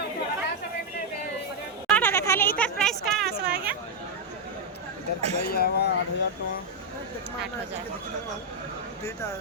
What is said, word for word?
काटा खाली इधर प्राइस का आसो आ गया इधर प्राइस आवा आठ हज़ार टका आठ हज़ार